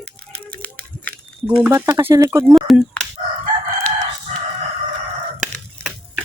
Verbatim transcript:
Gubat na kasi likod mo.